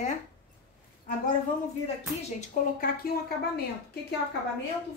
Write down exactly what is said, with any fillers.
É. Agora vamos vir aqui, gente, colocar aqui um acabamento. O que que é o acabamento?